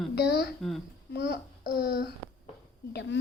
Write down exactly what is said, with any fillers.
D, M, E, dem.